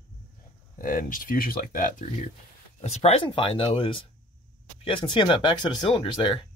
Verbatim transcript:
And just a few issues like that through here. A surprising find, though, is, if you guys can see on that back set of cylinders there,